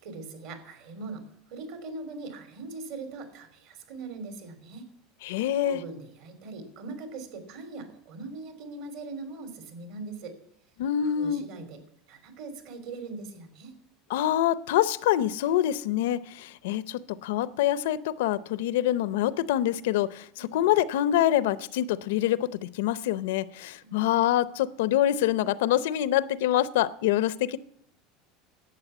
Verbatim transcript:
ピクルスや和え物、ふりかけの具にアレンジすると食べやすくなるんですよね。へえ。オーブンで焼いたり、細かくしてパンやお好み焼きに混ぜるのもおすすめなんです。うー工夫次ん。第で無駄なく使い切れるんですよね。ああ、確かにそうですね。えー、ちょっと変わった野菜とか取り入れるの迷ってたんですけど、そこまで考えればきちんと取り入れることできますよね。わあ、ちょっと料理するのが楽しみになってきました。いろいろ素敵